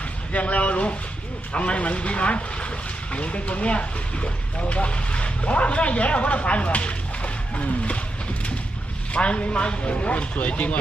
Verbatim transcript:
เรื่องแล้วลุงทำให้มันดีหน่อยลุงเป็นคนเนี้ยเราก็อ๋อไม่ได้แย่เพราะเราผ่านมาอืมไปไม่มาสวยจริงว่ะ